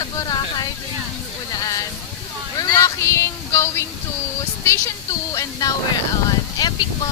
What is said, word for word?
Boracay during umuulan. We're walking, going to Station two, and now we're on Epic Ball.